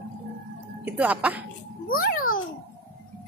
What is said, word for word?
Itu apa? Burung.